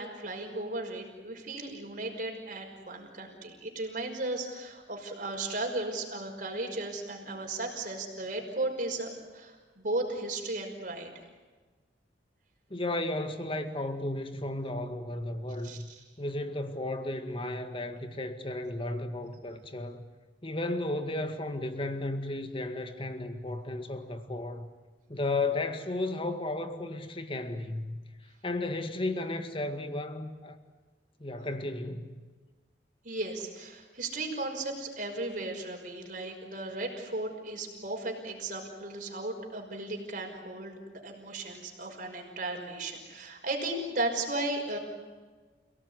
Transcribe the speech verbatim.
and flying over it, we feel united and one country. It reminds us of our struggles, our courages, and our success. The Red Fort is a, both history and pride. Yeah, I also like how tourists from the all over the world visit the fort. They admire the architecture and learn about culture. Even though they are from different countries, they understand the importance of the fort. The that shows how powerful history can be, and the history connects everyone. Uh, Yeah, continue. Yes, history concepts everywhere, Ravi. Like the Red Fort is perfect example is how a building can hold the emotions of an entire nation. I think that's why. Uh,